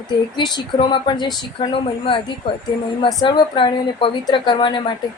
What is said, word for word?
તે એકવીસ શિખરોમાં પણ જે શિખરનો મહિમા અધિક હોય તે મહિમા સર્વ પ્રાણીઓને પવિત્ર કરવાને માટે